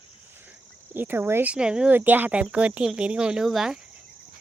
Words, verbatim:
इथं वैष्णवी होती हातात कोथिंबीर घेऊन उभा.